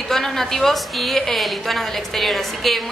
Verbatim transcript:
lituanos nativos y eh, lituanos del exterior, así que